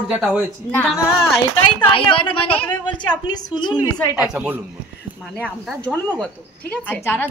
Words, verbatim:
যেটা হয়েছে না এটাই তো আমি আপনাকে প্রথমে বলছি আপনি শুনুন বিষয়টা। আচ্ছা বলুন। মানে আমরা জন্মগত ঠিক আছে, যারা